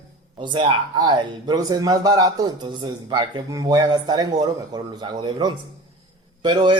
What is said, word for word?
O sea, ah, el bronce es más barato, entonces ¿para qué voy a gastar en oro? Mejor los hago de bronce. Pero